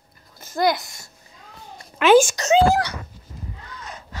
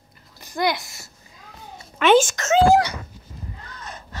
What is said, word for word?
What's this? Ice cream?